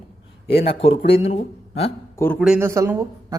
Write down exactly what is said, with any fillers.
ఏ నాకు కొరుకుడైంది నువ్వు కొరుకుడైంది అసలు నువ్వు